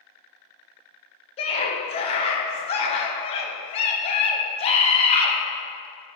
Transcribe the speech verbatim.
(no speech)